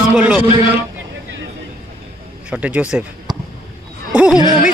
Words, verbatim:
করলো শটে জোসেফ।